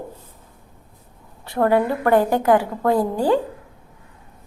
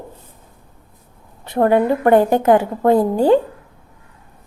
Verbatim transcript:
చూడండి ఇప్పుడైతే కరిగిపోయింది.